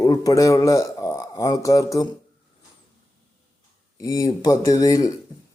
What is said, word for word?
ഉൾപ്പെടെയുള്ള ആൾക്കാർക്കും ഈ പദ്ധതിയിൽ